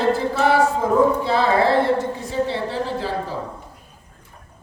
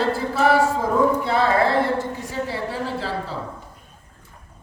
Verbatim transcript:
यज्ञ का स्वरूप क्या है, यज्ञ किसे कहते हैं, मैं जानता हूं।